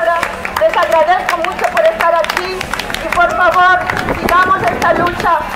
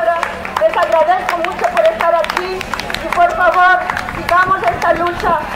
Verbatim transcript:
Les agradezco mucho por estar aquí y por favor sigamos esta lucha